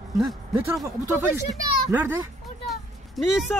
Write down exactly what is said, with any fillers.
Ne? Ne tarafa? Bu tarafa geçti. Nerede? Orada. Nisa!